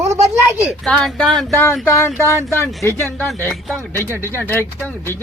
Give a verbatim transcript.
બોલ બદલાય ગઈ. ટાન ટાન ટાન ટાન ટાન ટાન ઢીજન ટાન ઢેક ટાંગ ઢીજન ઢીજન ઢેક ટાંગ ઢીજન